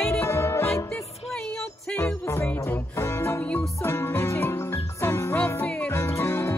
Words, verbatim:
Right this way, your tail was raging. No use submitting, some profit.